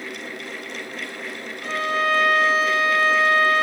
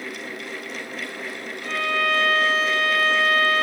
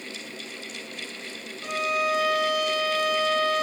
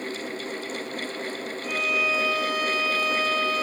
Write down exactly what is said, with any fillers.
(no speech)